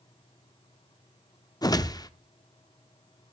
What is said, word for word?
(no speech)